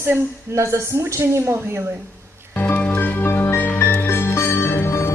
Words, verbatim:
на засмучені могили.